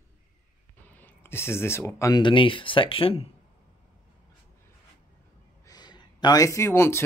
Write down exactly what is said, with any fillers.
This is this sort of underneath section. Now if you want to